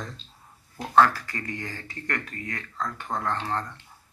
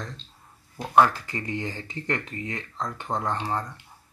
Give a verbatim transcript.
है वो अर्थ के लिए है, ठीक है। तो ये अर्थ वाला हमारा